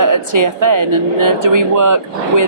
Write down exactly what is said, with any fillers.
At T F N, and uh, doing work with